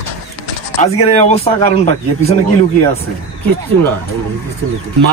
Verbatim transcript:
আজকের এই অবস্থা কারণটা কি? পিছনে কি লুকিয়ে আছে? কিচ্ছু না।